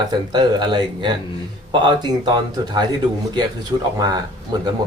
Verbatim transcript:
เซนเตอร์อะไรอย่างเงี้ยเพราะเอาจริงตอนสุดท้ายที่ดูเมื่อกี้คือชุดออกมาเหมือนกันหมด